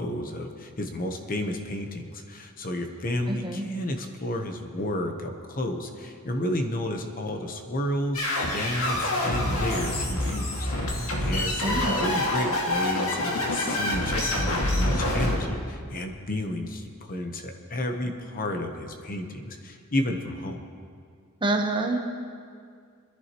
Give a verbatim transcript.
of his most famous paintings, so your family Mm-hmm. can explore his work up close and really notice all the swirls, dots, and layers he used. And some really great ways to see just how much energy and feeling he put into every part of his paintings, even from home. Uh huh.